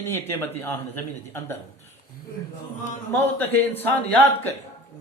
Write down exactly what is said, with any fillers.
क़यामत आखिर ज़मीन जे अंदर मौत खे इंसान यादि करे